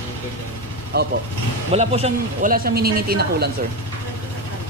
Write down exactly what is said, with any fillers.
Opo. Wala po siyang, wala siyang minimiti na kulang, sir.